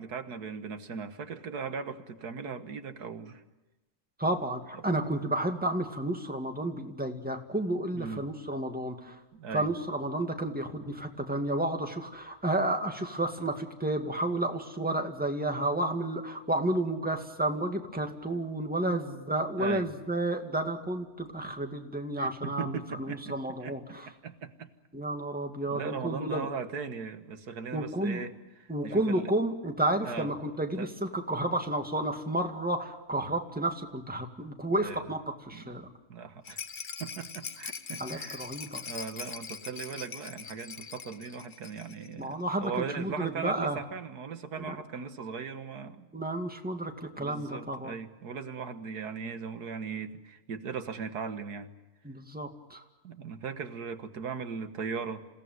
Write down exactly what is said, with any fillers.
بتاعتنا بن- بنفسنا. فاكر كده لعبة كنت بتعملها بإيدك أو طبعا أو انا كنت بحب اعمل فانوس رمضان بايديا كله الا مم. فانوس رمضان. أيوه. فانوس رمضان ده كان بياخدني في حتة تانية، واقعد اشوف آه، اشوف رسمة في كتاب واحاول اقص ورق زيها واعمل واعمله مجسم واجيب كرتون ولا الزق ولا أيوه. الزق. ده انا كنت بخرب الدنيا عشان اعمل فانوس رمضان. يا نهار ابيض لا، رمضان وكله ده ده وضع تاني، بس خلينا بس وكل إيه نشوف وكله ال كم انت عارف لما آه كنت اجيب لا. السلك الكهرباء عشان اوصل. انا في مره كهربت نفسي، كنت هت... وقفت إيه. اتنطط في الشارع. لا حول. حاجات رهيبه. آه لا، ما انت تخلي بالك بقى، يعني حاجات الفترة دي الواحد كان يعني، ما هو الواحد ما هو كانش الواحد مدرك فعلا لسه، بقى. فعلا ما هو لسه فعلا الواحد كان لسه صغير وما. ما مش مدرك للكلام ده بالظبط، طبعا. ايوه، ولازم الواحد يعني ايه زي ما بيقولوا يعني يتقرص عشان يتعلم يعني. بالظبط. انا فاكر كنت بعمل طيارة.